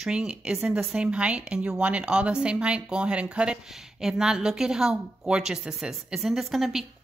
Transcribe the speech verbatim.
string isn't the same height and you want it all the same height, go ahead and cut it. If not, look at how gorgeous this is. Isn't this going to be